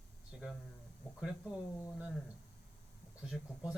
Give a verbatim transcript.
지금 뭐 그래프는 구십구 퍼센트